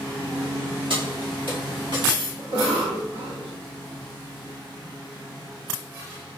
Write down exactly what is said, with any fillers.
(no speech)